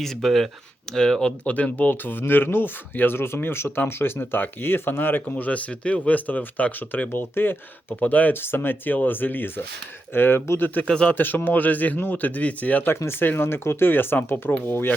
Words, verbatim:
би один болт внирнув, я зрозумів, що там щось не так. І фонариком уже світив, виставив так, що три болти попадають в саме тіло заліза. Будете казати, що може зігнути, дивіться, я так не сильно не крутив, я сам попробував, як